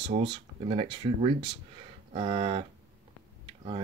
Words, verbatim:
in the next few weeks. Uh,